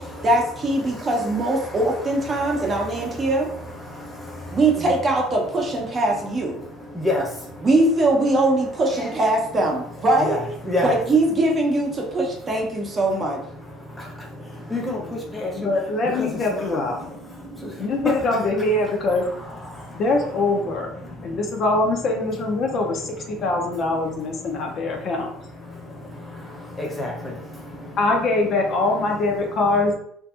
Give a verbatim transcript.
That's key, because most oftentimes, and I'll land here, we take out the pushing past you. Yes. We feel we only pushing past them, right? Yes. Yes. But he's giving you to push. Thank you so much. You're going to push past you. But let me help you out. You hit it on the head, because there's over, and this is all I'm going to say in this room, there's over sixty thousand dollars missing out their accounts. Exactly. I gave back all my debit cards